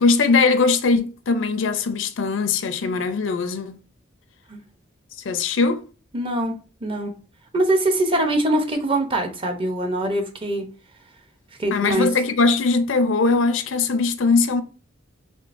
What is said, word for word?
Gostei dele, gostei também de A Substância, achei maravilhoso. Você assistiu? Não, não. Mas esse, sinceramente, eu não fiquei com vontade, sabe? O Anora eu fiquei, fiquei Ah, mas você mais. que gosta de terror, eu acho que A Substância é um